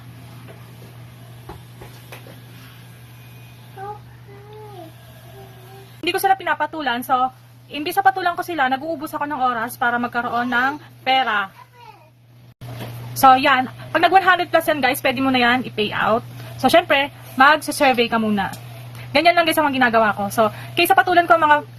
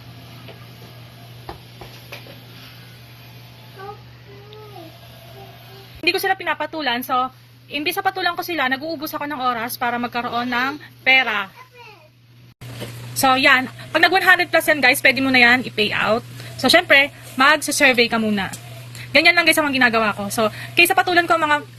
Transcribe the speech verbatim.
Hindi ko sila pinapatulan, so imbis sa patulan ko sila, nag-uubos ako ng oras para magkaroon ng pera. So yan, pag nag one hundred plus yan guys, pwede mo na yan i-pay out. So syempre, mag-survey ka muna. Ganyan lang guys ang mga ginagawa ko. So, kaysa patulan ko mga